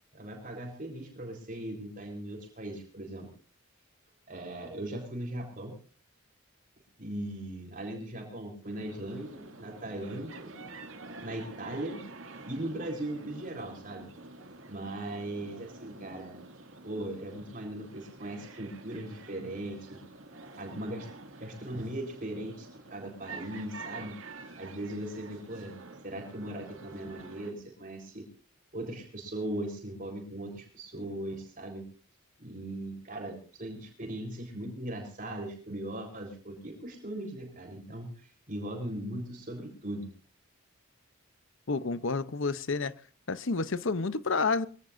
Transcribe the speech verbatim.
Ela vai pagar feliz para você visitar em outros países, por exemplo. É, eu já fui no Japão e, além do Japão, fui na Islândia, na Tailândia, na Itália e no Brasil em geral, sabe? Mas, assim, cara, pô, é muito maneiro porque você conhece culturas diferentes, alguma gas- gastronomia diferente de cada país, sabe? Às vezes você vê, pô, será que morar aqui também é maneiro? Você conhece outras pessoas, se envolve com outras pessoas, sabe? E, cara, são experiências muito engraçadas, curiosas, porque costumes, né, cara? Então, envolvem muito sobre tudo. Pô, concordo com você, né? Assim, você foi muito pra Ásia.